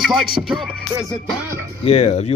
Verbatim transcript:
Like scum, there's a data. Yeah, if you